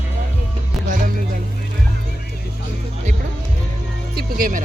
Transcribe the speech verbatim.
బాదం మిల్క్ ఇప్పుడు తిప్పు కెమెరా